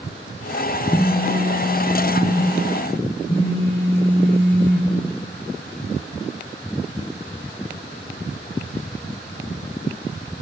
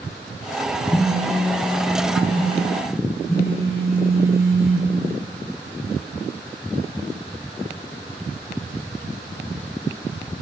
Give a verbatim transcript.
(no speech)